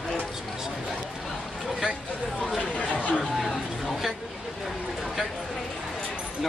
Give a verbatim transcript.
Okay. Okay. Okay. No.